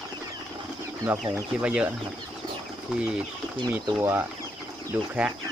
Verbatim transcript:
เราผมคิดว่าเยอะนะครับที่ที่มีตัวดูแคระ